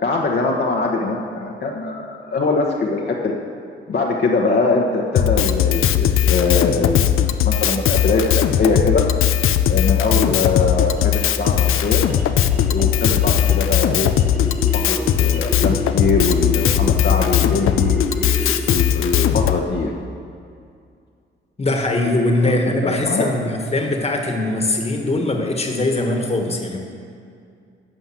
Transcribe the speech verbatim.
كان عندك زمان طبعًا عادل إمام كان هو اللي ماسك الحتّة دي، بعد كده بقى أنت ابتدى ال ال مثلًا من بداية الألفية كده آآ من أول بدأت الإذاعة المصرية وابتدت بعد كده بقى إيه فترة أفلام كتير ومحمد سعد واللمبي الفترة دي يعني. ده حقيقي، وإن أنا باحس إن آه. الأفلام بتاعة الممثلين دول ما بقتش زي زمان خالص يعني.